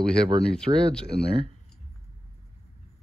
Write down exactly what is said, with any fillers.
We have our new threads in there.